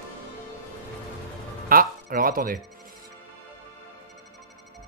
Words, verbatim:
Ah, alors attendez.